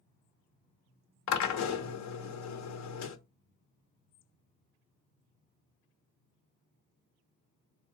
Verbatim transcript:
(no speech)